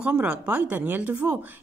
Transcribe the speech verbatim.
مغامرات باي دانيال ديفو.